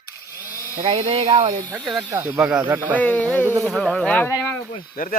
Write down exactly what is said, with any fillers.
काय येतं गावाला बघा झटका